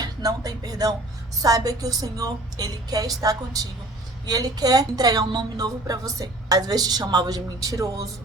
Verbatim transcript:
não tem perdão, saiba que o Senhor, Ele quer estar contigo. E Ele quer entregar um nome novo para você. Às vezes te chamava de mentiroso,